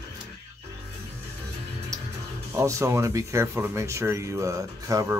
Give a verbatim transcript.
Also want to be careful to make sure you uh, cover